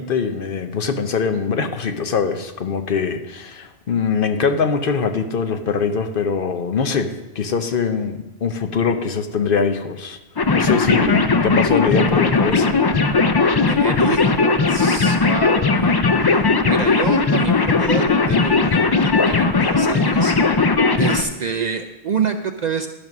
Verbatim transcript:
Y me puse a pensar en varias cositas, ¿sabes? Como que mm, me encantan mucho los gatitos, los perritos, pero no sé, quizás en un futuro quizás tendría hijos. No sé si te ha pasado la idea por la cabeza. Tener hijos. Ah, mira, yo también por mi edad tengo un hijo que tiene diez años. Este, una que otra vez